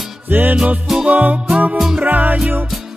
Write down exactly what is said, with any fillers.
se nos fugó como un rayo